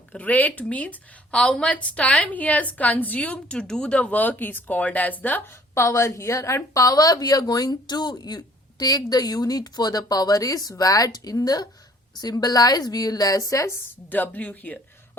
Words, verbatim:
Rate means how much time he has consumed to do the work is called as the power here. And power, we are going to take the unit for the power is watt. In the symbolize we will assess W here.